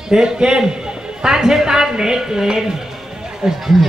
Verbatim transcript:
Để kênh tan thế tan để kênh